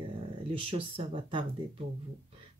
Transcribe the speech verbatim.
Euh, les choses, ça va tarder pour vous.